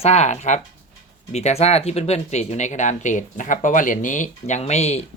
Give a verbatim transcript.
ซ่าครับบีตาซ่าที่เพื่อนๆเทรดอยู่ในกระดานเทรดนะครับเพราะว่าเหรียญนี้ยังไม่